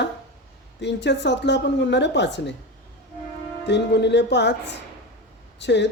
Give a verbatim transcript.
तीनशे सातला आपण गुणणार आहे पाचने. तीन गुणिले पाच छेद